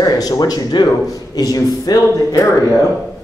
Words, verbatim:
area. So what you do is you fill the area